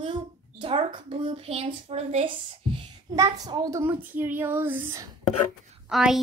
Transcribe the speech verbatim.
blue, dark blue pants for this. That's all the materials I